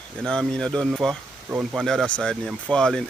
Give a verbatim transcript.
You know what I mean? I don't know for round on the other side name Falling